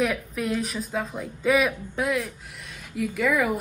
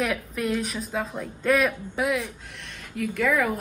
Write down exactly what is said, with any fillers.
catfish and stuff like that. But your girl